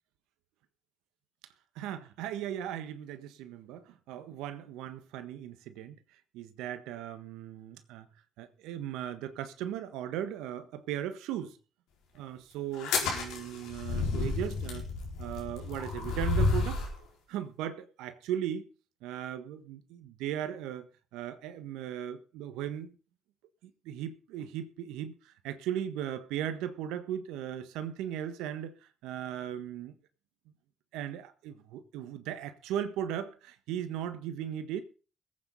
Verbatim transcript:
yeah, yeah, I, rem- I just remember uh, one one funny incident is that um, uh, uh, um, uh, the customer ordered uh, a pair of shoes. Uh, so, um, uh, so he just uh, uh, what is it? Returned the product, but actually, uh, they are uh, uh, um, uh, when he he he actually uh, paired the product with uh, something else, and um, and if, if the actual product he is not giving it it